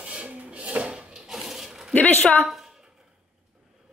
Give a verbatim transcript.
Dépêche-toi.